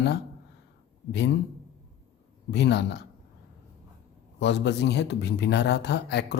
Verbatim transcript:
ना, भिन भिनाना। Was buzzing है तो भिन भिना रहा था। एक्रो